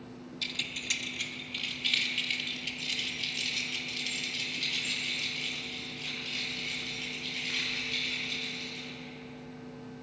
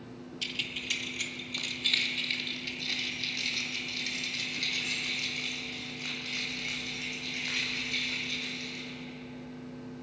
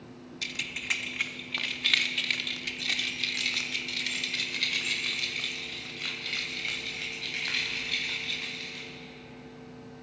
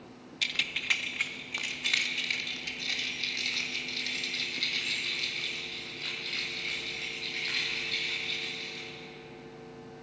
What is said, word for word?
(no speech)